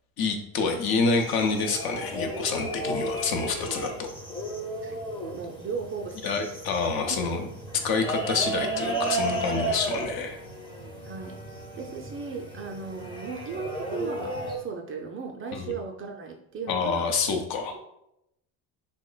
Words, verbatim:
いいとは言えない感じですかね、ゆうこさん的にはそのふたつだと。いや、ああ、その使い方次第というかそんな感じでしょうね。はい、ですし、あの今のところはそうだけれども、来週はわからないっていうのが。ああ、そうか。